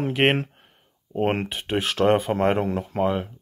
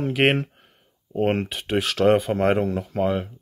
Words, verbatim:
gehen und durch Steuervermeidung nochmal